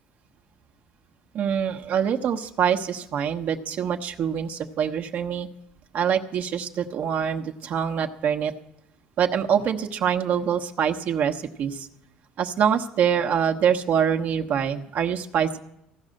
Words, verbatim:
Mm, a little spice is fine, but too much ruins the flavors for me. I like dishes that warm the tongue, not burn it. But I'm open to trying local spicy recipes, as long as there uh, there's water nearby. Are you spicy?